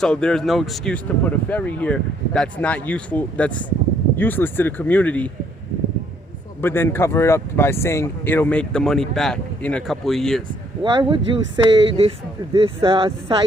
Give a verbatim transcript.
So there's no excuse to put a ferry here that's not useful, that's useless to the community, but then cover it up by saying it'll make the money back in a couple of years. Why would you say this this uh, site